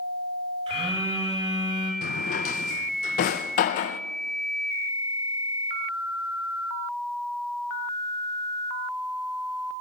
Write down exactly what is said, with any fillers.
(no speech)